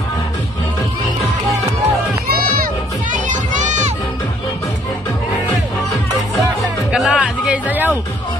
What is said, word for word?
Kena sikit sayang.